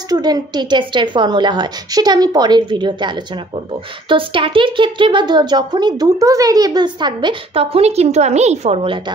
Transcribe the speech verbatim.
Student টেস্টের formula হয় সেটা আমি পরের ভিডিওতে আলোচনা করব। তো স্ট্যাটের ক্ষেত্রে বা যখনই দুটো ভেরিয়েবলস থাকবে তখনই কিন্তু আমি এই ফর্মুলাটা